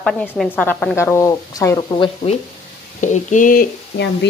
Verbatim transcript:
Sarapan sarapan karo sayur kluweh kuwi. Iki nyambi